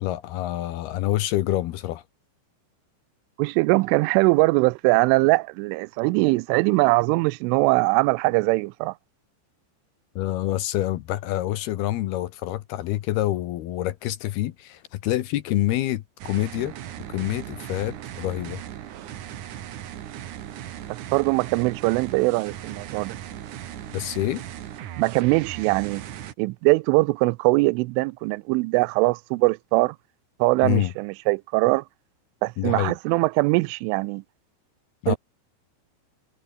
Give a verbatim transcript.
لا، آه انا وش اجرام بصراحه. وش جرام كان حلو برضو، بس انا لا لا، صعيدي صعيدي ما اظنش ان هو عمل حاجه زيه بصراحه. آه بس ب- آه وش اجرام لو اتفرجت عليه كده و- وركزت فيه، هتلاقي فيه كميه كوميديا وكميه افيهات رهيبه. بس برضو ما كملش، ولا انت ايه رايك في الموضوع ده؟ بس ايه. ما كملش يعني. بدايته برضو كانت قويه جدا، كنا نقول ده خلاص سوبر ستار طالع، امم. مش مش هيتكرر. بس دي ما حقيقه. حاسس ان هو ما كملش يعني.